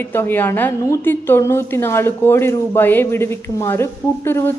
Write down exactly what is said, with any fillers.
தொகையான நூற்றி தொண்ணூற்றி நாலு கோடி ரூபாயை விடுவிக்குமாறு கூட்டுறவு